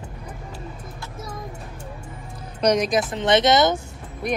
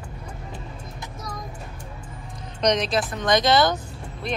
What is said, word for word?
But they got some Legos.